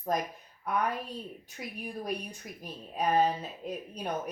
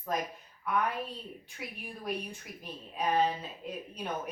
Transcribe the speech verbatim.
Like, I treat you the way you treat me, and, it, you know,